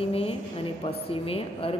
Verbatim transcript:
में અને પશ્ચિમે અરબ